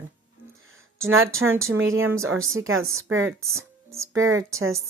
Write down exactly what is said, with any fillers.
Do not turn to mediums or seek out spirits, spiritists